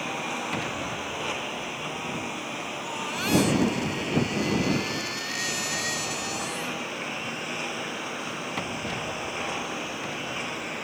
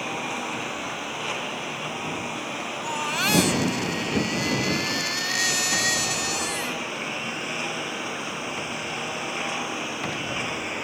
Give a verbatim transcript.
(no speech)